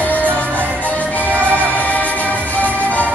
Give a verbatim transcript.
(no speech)